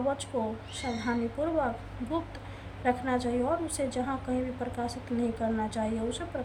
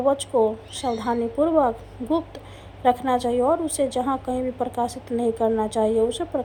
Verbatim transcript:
कागज को सावधानीपूर्वक गुप्त रखना चाहिए और उसे जहाँ कहीं भी प्रकाशित नहीं करना चाहिए। उसे